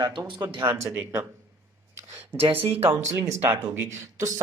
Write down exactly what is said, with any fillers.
चाहता हूँ उसको ध्यान से देखना। जैसे ही काउंसलिंग स्टार्ट होगी तो